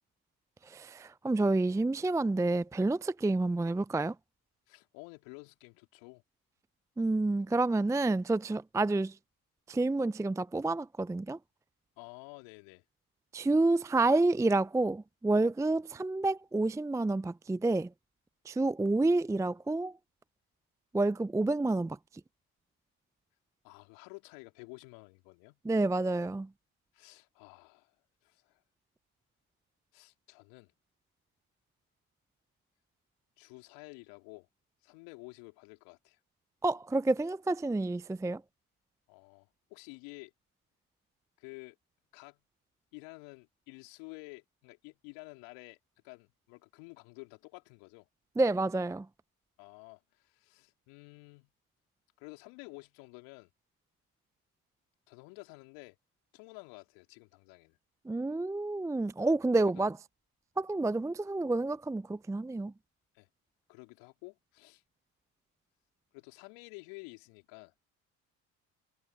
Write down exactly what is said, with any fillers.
그럼 저희 심심한데 밸런스 게임 한번 해볼까요? 어, 네, 밸런스 게임 좋죠. 음, 그러면은 저, 저 아주 질문 지금 다 뽑아놨거든요. 아, 네네. 주 사 일이라고 월급 삼백오십만 원 받기 대 주 오 일이라고 월급 오백만 원 받기. 아, 그 하루 차이가 백오십만 원인 거네요? 네, 맞아요. 아, 저는 주 사 일이라고 삼백오십을 받을 것 같아요. 어, 그렇게 생각하시는 이유 있으세요? 어, 혹시 이게 그 각 일하는 일수의, 그러니까 일, 일하는 날에 약간 뭐랄까 근무 강도는 다 똑같은 거죠? 네, 맞아요. 아, 음, 그래도 삼백오십 정도면 저는 혼자 사는데 충분한 것 같아요. 지금 당장에는. 음, 어, 근데 이거 그러기도, 맞, 하긴 맞아. 혼자 사는 거 생각하면 그렇긴 하네요. 네, 그러기도 하고, 그래도 삼 일의 휴일이 있으니까